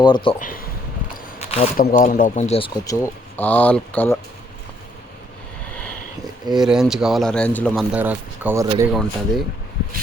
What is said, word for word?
కవర్తో మొత్తం కావాలంటే ఓపెన్ చేసుకోవచ్చు. ఆల్ కలర్ ఏ రేంజ్ కావాలో ఆ రేంజ్లో మన దగ్గర కవర్ రెడీగా ఉంటుంది.